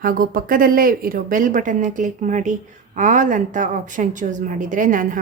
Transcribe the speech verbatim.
ಹಾಗೂ ಪಕ್ಕದಲ್ಲೇ ಇರೋ ಬೆಲ್ ಬಟನ್ನ ಕ್ಲಿಕ್ ಮಾಡಿ ಆಲ್ ಅಂತ ಆಪ್ಷನ್ ಚೂಸ್ ಮಾಡಿದರೆ ನಾನು